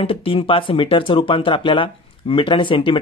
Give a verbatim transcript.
तीन पाच मीटरचं रूपांतर आपल्याला मीटर आणि सेंटीमीटर